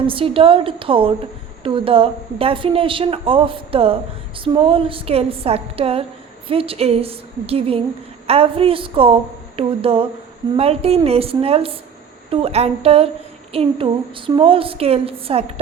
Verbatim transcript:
considered thought to the definition of the small scale sector, which is giving every scope to the multinationals to enter into small scale sector.